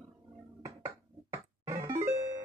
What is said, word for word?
(no speech)